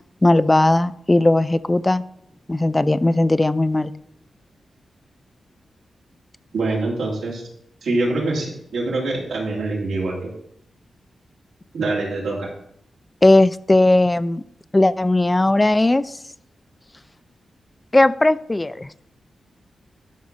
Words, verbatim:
malvada y lo ejecuta, me sentaría, me sentiría muy mal. Bueno, entonces, sí, yo creo que sí. Yo creo que también elegiría igual que tú. Dale, te toca. Este, la mía ahora es, ¿qué prefieres?